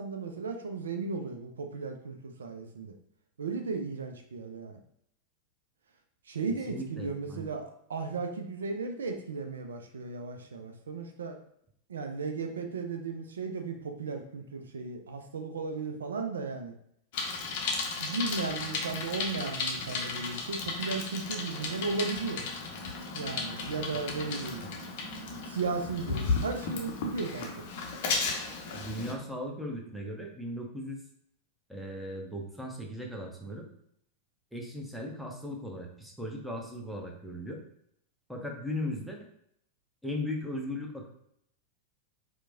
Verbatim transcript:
mesela çok zengin oluyor bu popüler kültür sayesinde. Öyle de iğrenç bir yer yani. Şeyi de etkiliyor mesela, ahlaki düzeyleri de etkilemeye başlıyor yavaş yavaş. Sonuçta yani L G B T dediğimiz şey de bir popüler kültür şeyi, hastalık olabilir falan da yani. Bilmeyen insanda olmayan insanda için popüler kültür düzeyleri olabiliyor. Yani ya da ne bileyim, siyasi her şey tutuyor zaten. Dünya Sağlık Örgütü'ne göre bin dokuz yüz doksan sekize kadar sanırım eşcinsellik hastalık olarak, psikolojik rahatsızlık olarak görülüyor. Fakat günümüzde en büyük özgürlük